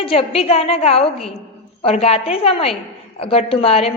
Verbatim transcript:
जब भी गाना गाओगी और गाते समय अगर तुम्हारे